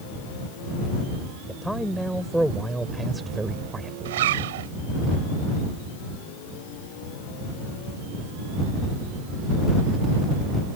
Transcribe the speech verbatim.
The time now for a while passed very quietly.